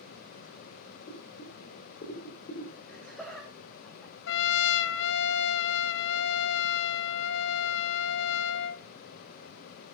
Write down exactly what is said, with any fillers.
(no speech)